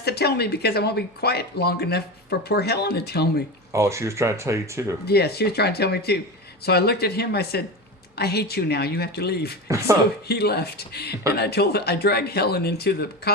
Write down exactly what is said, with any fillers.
to tell me because I won't be quiet long enough for poor Helen to tell me. Oh, she was trying to tell you too. Yes, she was trying to tell me too. So I looked at him, I said, I hate you now, you have to leave. So he left. And I told I dragged Helen into the car.